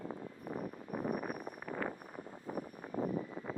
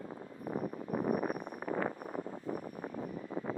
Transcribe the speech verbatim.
(no speech)